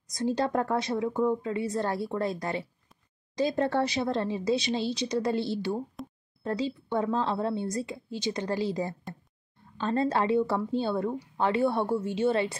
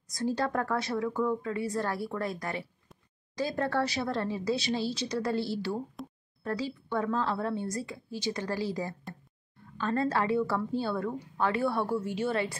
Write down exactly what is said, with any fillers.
ಸುನೀತಾ ಪ್ರಕಾಶ್ ಅವರು ಕೋ ಪ್ರೊಡ್ಯೂಸರ್ ಆಗಿ ಕೂಡ ಇದ್ದಾರೆ. ಉದಯ್ ಪ್ರಕಾಶ್ ಅವರ ನಿರ್ದೇಶನ ಈ ಚಿತ್ರದಲ್ಲಿ ಇದ್ದು, ಪ್ರದೀಪ್ ವರ್ಮಾ ಅವರ ಮ್ಯೂಸಿಕ್ ಈ ಚಿತ್ರದಲ್ಲಿ ಇದೆ. ಆನಂದ್ ಆಡಿಯೋ ಕಂಪನಿ ಅವರು ಆಡಿಯೋ ಹಾಗೂ ವಿಡಿಯೋ ರೈಟ್ಸ್